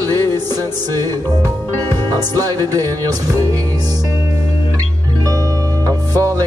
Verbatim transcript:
senses are slightly in your space. I'm falling